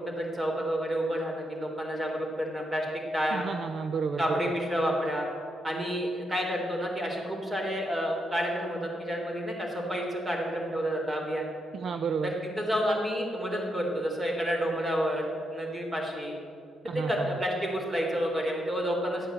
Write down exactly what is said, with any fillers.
कुठेतरी चौकात वगैरे उभं राहणं, की लोकांना जागरूक करणं, प्लास्टिक टाळा, हां, हां, हां. बरोबर, कापडी बरोबर. पिशव्या वापरा आणि काय करतो ना, की असे खूप सारे अ, कार्यक्रम होतात, की ज्यामध्ये नाही का सफाईचं कार्यक्रम ठेवला जातं अभियान. हां, तर बरोबर. तिथं जाऊन आम्ही मदत करतो. जसं एखाद्या डोंगरावर, नदीपाशी तर ते हां, हां, करतो हां. प्लास्टिक उचलायचं वगैरे. मग तेव्हा लोकांना